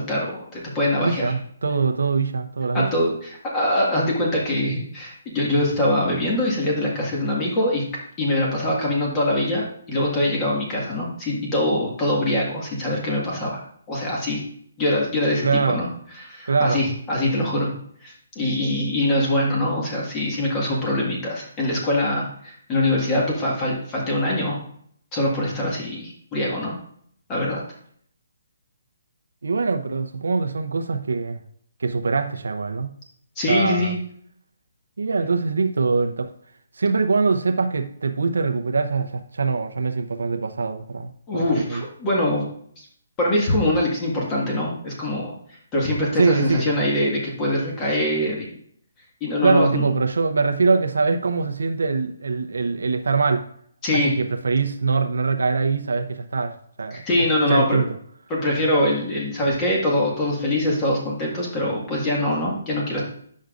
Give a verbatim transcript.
matar o te, te pueden navajear. Villa, todo, todo Villa, todo A todo, a- a- haz de cuenta que yo, yo estaba bebiendo y salía de la casa de un amigo y, y me la pasaba caminando toda la villa y luego todavía llegaba a mi casa, ¿no? Sí, y todo, todo briago, sin saber qué me pasaba. O sea, así. Yo era, yo era de ese tipo, Claro, ¿no? claro. Así, así te lo juro. Y, y- y no es bueno, ¿no? O sea, sí, sí me causó problemitas. En la escuela, en la universidad, tú fa- fal- falté un año solo por estar así briago, ¿no? La verdad. Y bueno, pero supongo que son cosas que, que superaste ya igual, ¿no? Sí, sí, Está... sí. Y ya, entonces listo. ta- Siempre y cuando sepas que te pudiste recuperar, ya, ya- ya no, ya no es importante el pasado para, para Uf, vos. bueno, para mí es como una lección importante, ¿no? Es como, pero siempre está esa Sí, sí, sensación sí. ahí de, de que puedes recaer y, y no, no, Claro, tipo, no. pero yo me refiero a que sabés cómo se siente el, el- el- el estar mal. Así que Sí, preferís no, no recaer ahí, sabés que ya está, ya, ya, sí, no, no, ya es no, pre- distinto. pre- prefiero el, el, ¿sabes qué? Todo, todos felices, todos contentos, pero pues ya no, ¿no? Ya no quiero